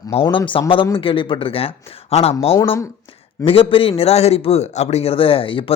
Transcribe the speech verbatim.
மௌனம் சம்மதம்னு கேள்விப்பட்டிருக்கேன். ஆனால் மௌனம் மிகப்பெரிய நிராகரிப்பு அப்படிங்கிறத இப்போ